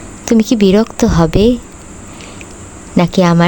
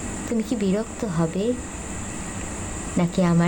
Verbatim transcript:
তুমি কি বিরক্ত হবে নাকি আমার